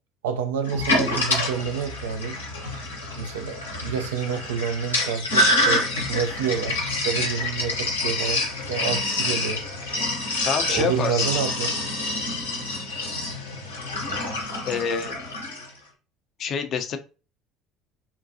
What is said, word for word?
Adamlar mesela bildiklerini yani mesela ya senin okullarının karşısında yapıyorlar ya da benim yaptıklarına yani aksi geliyor. Tamam şey yaparsın. Ee, şey destek